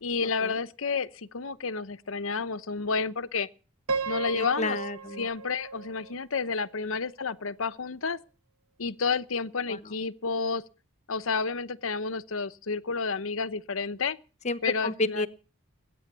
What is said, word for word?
Y la verdad Okey. es que sí como que nos extrañábamos un buen, porque nos la Sí, llevábamos claro. siempre, o sea, imagínate desde la primaria hasta la prepa juntas, y todo el tiempo en Guau. equipos, o sea, obviamente tenemos nuestro círculo de amigas diferente, Siempre pero al final compiti